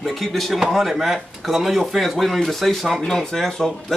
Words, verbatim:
Man, keep this shit one hundred, man, because I know your fans waiting on you to say something, you know what I'm saying? So